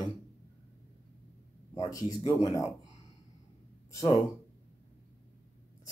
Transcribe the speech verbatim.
Marquise Goodwin out. So